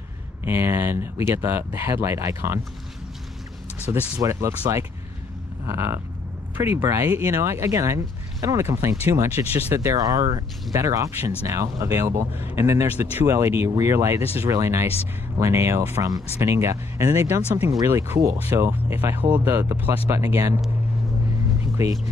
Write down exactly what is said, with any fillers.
and we get the, the headlight icon. So this is what it looks like. Uh, pretty bright, you know, I, again, I'm, I don't want to complain too much. It's just that there are better options now available. And then there's the two L E D rear light. This is really nice, Lineo from Spinninga. And then they've done something really cool. So if I hold the, the plus button again, I think we